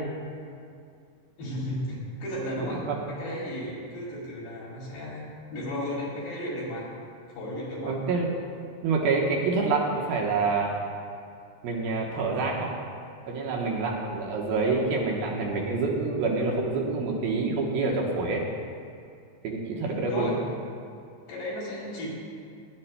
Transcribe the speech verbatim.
Vâng, vâng. Thế, nhưng mà cái cái kỹ thuật lặn có phải là mình à, thở ra không? Có nghĩa là mình lặn ở dưới, khi mà mình lặn thì mình giữ gần như là không giữ một tí không khí ở trong phổi ấy. Thì cái kỹ thuật ở đây có đúng không?